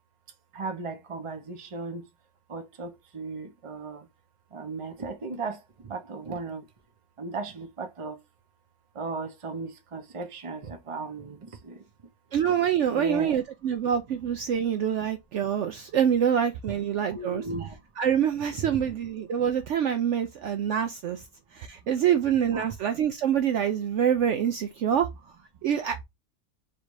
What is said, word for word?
have like conversations or talk to uh, uh, men. So I think that's part of one of um, that should be part of uh, some misconceptions about me too. You know, when you when you when Yeah. you're talking about people saying you don't like girls, um, you don't like men, you like girls. I remember somebody. There was a time I met a narcissist. Is it even a narcissist? I think somebody that is very very insecure. He,